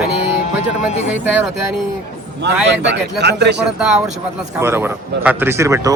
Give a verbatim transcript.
आणि बजेट मध्ये काही तयार होते आणि काय एकदा घेतल्यानंतर परत दहा वर्ष बदलाच काम. बरोबर, खात्रीशीर भेटतो.